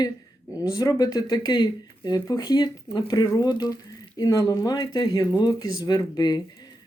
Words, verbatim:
Зробите такий похід на природу і наламайте гілок із верби.